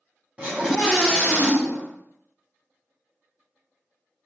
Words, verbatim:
(no speech)